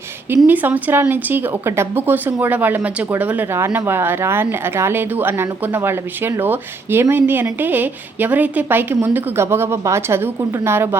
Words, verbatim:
ఇన్ని సంవత్సరాల నుంచి ఒక డబ్బు కోసం కూడా వాళ్ళ మధ్య గొడవలు రాన రా రాలేదు అని అనుకున్న వాళ్ళ విషయంలో ఏమైంది అనంటే, ఎవరైతే పైకి ముందుకు గబగబా బాగా చదువుకుంటున్నారో